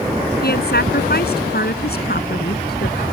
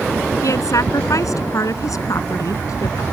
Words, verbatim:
He had sacrificed part of his property to the